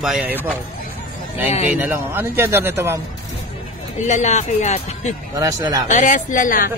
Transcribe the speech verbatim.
Bayae pa. nine K na lang. Anong gender nito, ma'am? Lalaki yata. Parehas lalaki? Parehas lalaki.